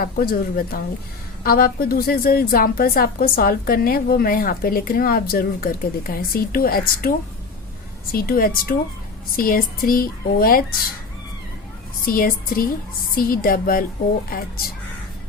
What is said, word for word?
आपको जरूर बताऊंगी। अब आपको दूसरे जो एग्जाम्पल्स आपको सॉल्व करने हैं वो मैं यहाँ पे लिख रही हूँ, आप जरूर करके दिखाएं। सी to H two, C to H two, C H three O H, C H three C double O H,